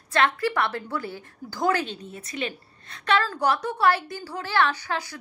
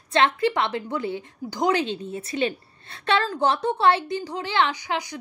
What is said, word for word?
চাকরি পাবেন বলে ধরেই নিয়েছিলেন, কারণ গত কয়েকদিন ধরে আশ্বাস